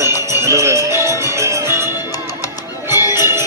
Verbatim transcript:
hello